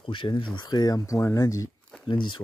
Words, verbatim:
prochaine, je vous ferai un point lundi, lundi soir.